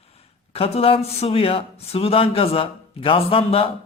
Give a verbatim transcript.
Katıdan sıvıya, sıvıdan gaza, gazdan da